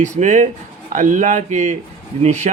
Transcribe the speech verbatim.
इसमें अल्लाह के निशान